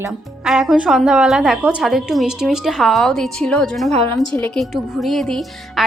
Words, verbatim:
আর এখন সন্ধ্যাবেলা দেখো ছাদে একটু মিষ্টি মিষ্টি হাওয়াও দিচ্ছিল, ওই জন্য ভাবলাম ছেলেকে একটু ঘুরিয়ে দিই। আর